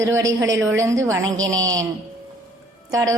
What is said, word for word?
திருவடிகளில் விழுந்து வணங்கினேன்.